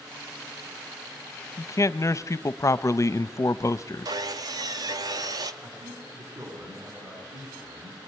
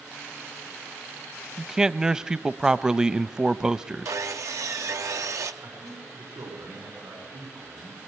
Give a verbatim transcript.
You can't nurse people properly in four posters.